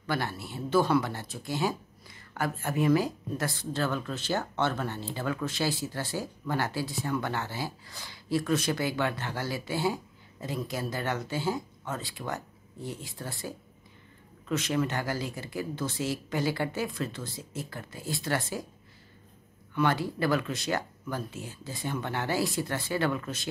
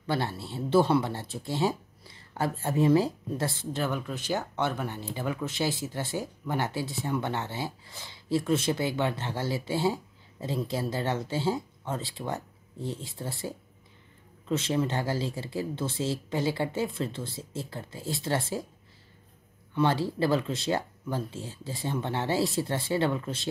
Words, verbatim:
बनानी है। दो हम बना चुके हैं, अब अभी हमें दस डबल क्रोशिया और बनानी है। डबल क्रोशिया इसी तरह से बनाते हैं जैसे हम बना रहे हैं। ये क्रोशिया पे एक बार धागा लेते हैं, रिंग के अंदर डालते हैं और इसके बाद ये इस तरह से क्रोशिया में धागा ले करके दो से एक पहले करते हैं, फिर दो से एक करते हैं। इस तरह से हमारी डबल क्रोशिया बनती है। जैसे हम बना रहे हैं इसी तरह से डबल क्रोशिया